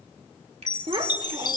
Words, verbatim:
Okay